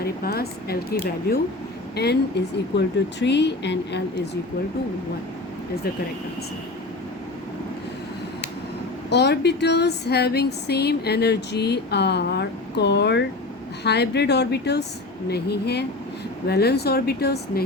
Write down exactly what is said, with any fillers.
हमारे पास L की value N is equal to three and L is equal to one is the correct answer. Orbitals having same energy are called hybrid orbitals. नहीं है. Valence orbitals नहीं